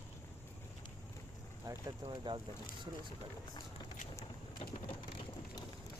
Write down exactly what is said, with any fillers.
আরেকটা তোমার গাছ দেখো, ছোট ছোট গাছ।